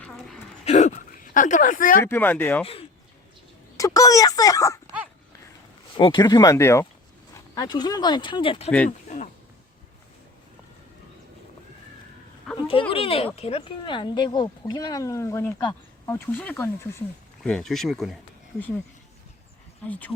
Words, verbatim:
아까 봤어요? 괴롭히면 안 돼요. 두꺼비였어요. 어, 괴롭히면 안 돼요. 아, 조심한 거는 창자 터지면 네. 아, 개구리는 괴롭히면 안 되고 보기만 하는 거니까 어, 조심히 꺼내, 조심히. 그래, 조심히 꺼내. 조심히. 아주 조